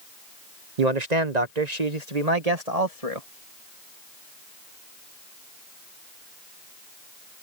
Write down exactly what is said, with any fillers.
You understand, Doctor, she used to be my guest all through.